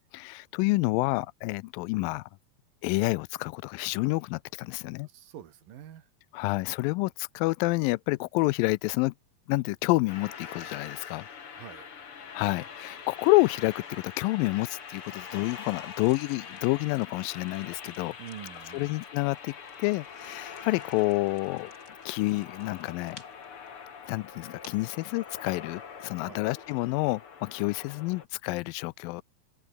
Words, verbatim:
というのは、えっと、今、エーアイ を使うことが非常に多くなってきたんですよね。そうですね。はい、それを使うためにやっぱり心を開いて、その、なんていう、興味を持っていくことじゃないですか。はい。はい。心を開くっていうことは興味を持つっていうことと同義かな同義同義なのかもしれないですけど、うん。それに繋がっていって、やっぱりこう、きなんかね、なんていうんですか、気にせず使える、その新しいものを、ま、気負いせずに使える状況